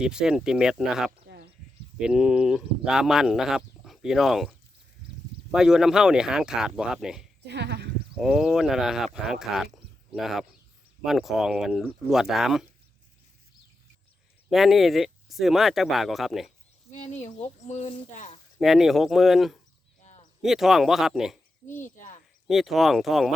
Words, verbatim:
สิบเซนติเมตรนะครับเป็นดามันนะครับพี่น้องมาอยู่น้ำเฮ้านี่หางขาดบ่ครับนี่โอ้นั่นนะครับหางขาดนะครับมันคลองมันลวดน้ำแม่นี่ซื้อมาจากบาทก็ครับนี่แม่นี่หกหมื่นจ้าแม่นี่หกหมื่นมีทองบ่ครับนี่มีจ้ามีทองทอง